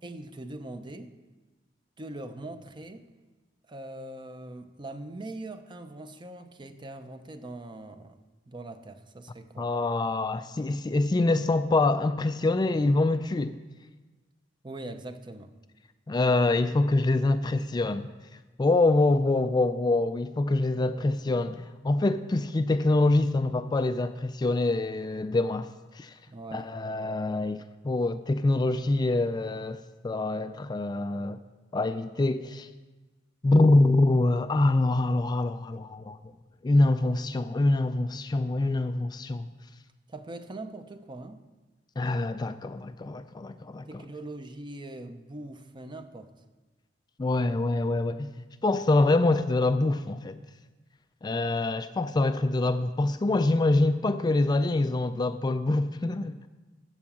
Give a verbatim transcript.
et ils te demandaient de leur montrer euh, la meilleure invention qui a été inventée dans, dans la Terre. Ça serait quoi? Ah, si, si, et s'ils ne sont pas impressionnés, ils vont me tuer. Oui, exactement. Euh, il faut que je les impressionne. Oh, oh, oh, oh, oh, il faut que je les impressionne. En fait, tout ce qui est technologie, ça ne va pas les impressionner euh, des masses. Ouais. Euh, il faut technologie, euh, ça va être euh, à éviter. Brrr, alors, alors, alors, alors, alors. Une invention, une invention, une invention. Ça peut être n'importe quoi, hein. Euh, d'accord, d'accord, d'accord, d'accord, d'accord. Technologie, euh, bouffe, n'importe. Ouais, ouais, ouais, ouais. Je pense que ça va vraiment être de la bouffe, en fait. Euh, je pense que ça va être de la bouffe. Parce que moi, j'imagine pas que les aliens, ils ont de la bonne bouffe.